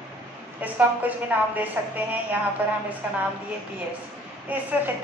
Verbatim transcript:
इसको हम कुछ भी नाम दे सकते हैं। यहाँ पर हम इसका नाम दिए पी एस। इस